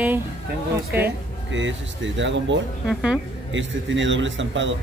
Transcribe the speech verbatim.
Tengo okay. este, que es este Dragon Ball. Uh-huh. Este tiene doble estampado.